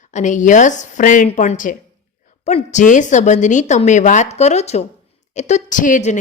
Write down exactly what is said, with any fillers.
અને yes friend પણ છે. પણ જે સંબંધની તમે વાત કરો છો એ તો છે જ નહીં.